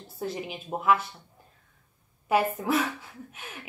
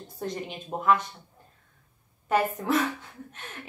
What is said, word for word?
sujeirinha de borracha. Péssima.